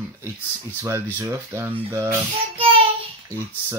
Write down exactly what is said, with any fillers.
It's it's well deserved, and uh, it's